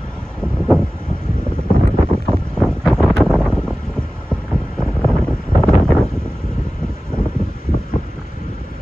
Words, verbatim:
(no speech)